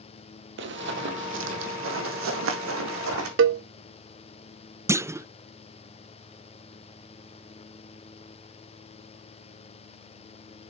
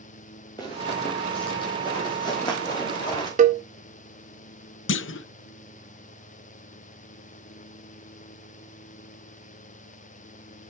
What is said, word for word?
(no speech)